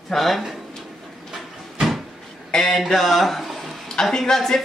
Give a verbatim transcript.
time. And uh, I think that's it.